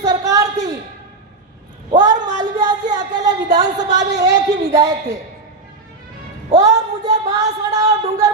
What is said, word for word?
सरकार थी और मालविया जी अकेले विधानसभा में एक ही विधायक थे और मुझे बांसवाड़ा और डूंगर